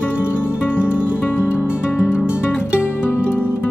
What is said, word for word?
(no speech)